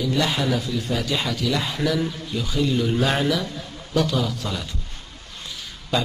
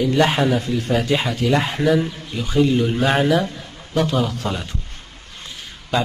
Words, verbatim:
إن لحن في الفاتحة لحنا يخل المعنى بطلت صلاته.